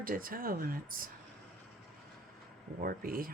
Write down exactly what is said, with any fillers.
to tell when it's warpy.